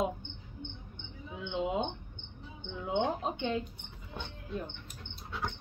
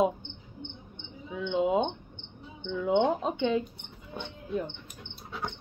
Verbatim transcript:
lo, lo, ok. Io.